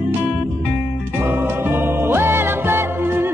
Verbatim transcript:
(no speech)